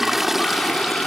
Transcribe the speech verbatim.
(no speech)